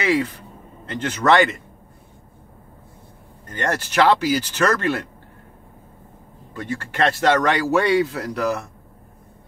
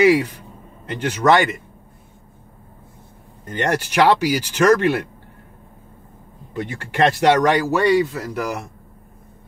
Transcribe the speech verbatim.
wave and just ride it. And yeah, it's choppy, it's turbulent, but you can catch that right wave and uh,